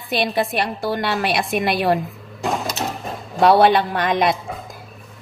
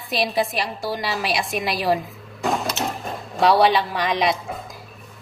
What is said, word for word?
asin kasi ang tuna may asin na yon. Bawal ang maalat.